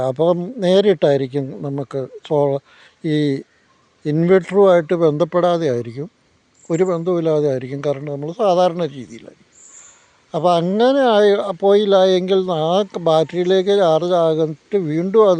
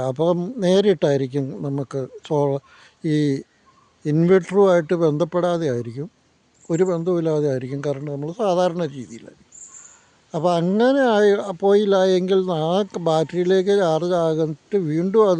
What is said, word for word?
അപ്പം നേരിട്ടായിരിക്കും നമുക്ക് സോ ഈ ഇൻവെർട്ടറുമായിട്ട് ബന്ധപ്പെടാതെ ആയിരിക്കും, ഒരു ബന്ധവുമില്ലാതെ ആയിരിക്കും കറണ്ട് നമ്മൾ സാധാരണ രീതിയിലായിരിക്കും. അപ്പോൾ അങ്ങനെ ആയി പോയില്ല എങ്കിൽ ആ ബാറ്ററിയിലേക്ക് ചാർജ് ആകിട്ട് വീണ്ടും അത്